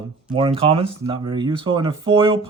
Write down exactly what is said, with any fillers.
More uncommons, not very useful. And a foil